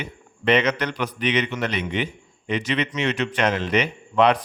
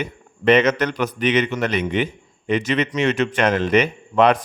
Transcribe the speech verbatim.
വേഗത്തിൽ പ്രസിദ്ധീകരിക്കുന്ന link edu with me YouTube ചാനലിൻ്റെ വാട്സ്